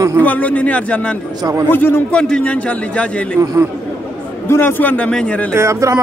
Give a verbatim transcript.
wallo ni arjanandi ko junum konti nyanchalli jajele duna suanda menyerele